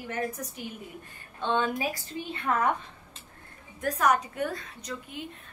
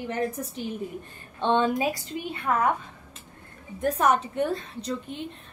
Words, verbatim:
well, it's a steal deal. Uh, next we have this article जो कि